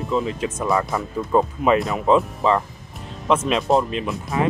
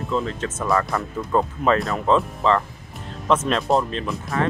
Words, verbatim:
còn được chật sả khăn từ cột mày nòng bớt và bác mẹ phone miền Bản Thái